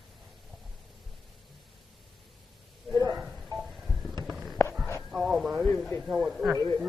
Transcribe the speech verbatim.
เอาออกมาพี่มันติดช่องประตูเลย